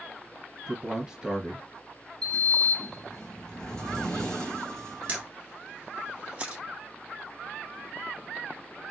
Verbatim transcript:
Triple out started.